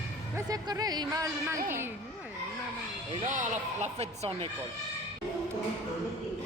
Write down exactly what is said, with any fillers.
Ma si è corretto, ma il manchi. Eh. No, la, la fête sans école.